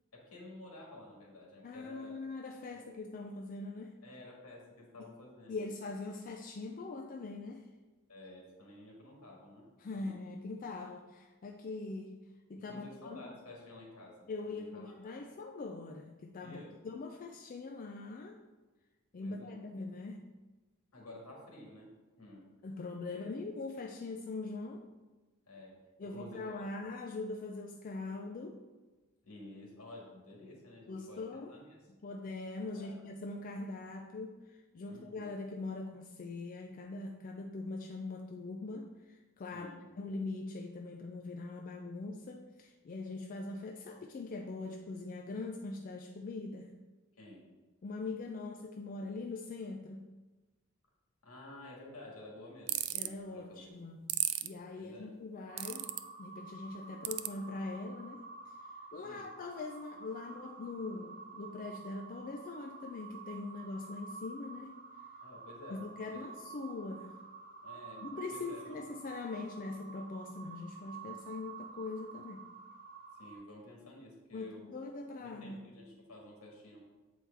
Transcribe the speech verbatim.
É porque ele não morava lá, na verdade, né? Porque era, Ah, era festa que eles estavam fazendo, né? é, era a festa que eles estavam E fazendo. eles faziam as festinhas boas também, né? É, eles também aprontavam, né? É, pintavam. Aqui, e tava Inclusive, saudades festinha lá em casa. eu ia Brincar lá. comentar isso agora, que tava Ia? tendo uma festinha lá em Pois é. breve, né? Agora tá frio, né? Hum, Problema nenhum, festinha de São João. é. Eu vou pra Inclusive, lá, ajudo a fazer os caldos. isso, olha, delícia, né? A gente pode pensar Gostou? nisso. Podemos, a gente pensa num cardápio, junto com a Uhum, galera que mora com você, aí cada, cada turma chama uma turma, claro, tem uhum. um limite aí também para não virar uma bagunça, e a gente faz uma festa. Sabe quem que é boa de cozinhar grandes quantidades de comida? Quem? Uma amiga nossa que mora ali no centro, Ah, é verdade, ela é boa mesmo. ela é Ela falou. ótima. E aí Pois a é. gente vai, de repente a gente até propõe para ela, né? Lá, Sim. talvez, lá, lá no, no, no prédio dela, talvez na hora também, que tem um negócio lá em cima, né? É, pois Mas eu é. quero na Eu, sua. é, Não pois precisa é, ser vamos. necessariamente nessa proposta, não. A gente pode pensar em outra coisa também. Sim, vamos pensar nisso, porque Mas tô eu. doida Faz pra. tempo que a gente não faz uma festinha.